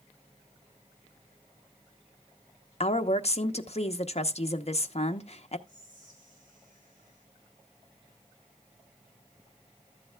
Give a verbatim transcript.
Our work seemed to please the trustees of this fund.